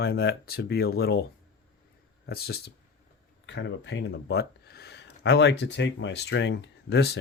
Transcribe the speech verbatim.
I find that to be a little, that's just kind of a pain in the butt. I like to take my string this